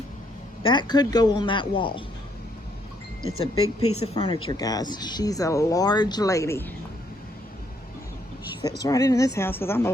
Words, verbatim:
That could go on that wall. It's a big piece of furniture, guys. She's a large lady. She fits right into this house because I'm a